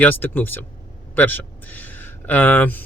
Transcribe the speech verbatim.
я стикнувся. Перше.